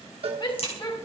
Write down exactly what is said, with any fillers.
(no speech)